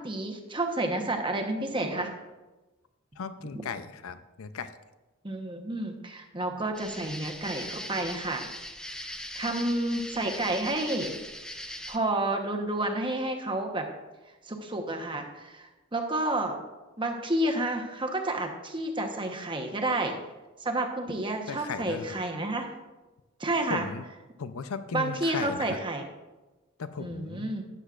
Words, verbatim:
ตีชอบใส่เนื้อสัตว์อะไรเป็นพิเศษคะชอบกินไก่ครับเนื้อไก่อืมอืมเราก็จะใส่เนื้อไก่เข้าไปค่ะทำใส่ไก่ให้พอรวนๆให้ให้เขาแบบสุกๆอะค่ะแล้วก็บางที่ค่ะเขาก็จะอัดที่จะใส่ไข่ก็ได้สำหรับคุณตีอะใส่ชอบใส่ไข่ด้วยเหรอไข่ไหมคะใช่ค่ะผมผมก็ชอบกินบางที่ไข่เขาใส่ครับไข่แต่ผอืมม